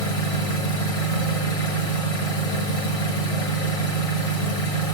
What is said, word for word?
(no speech)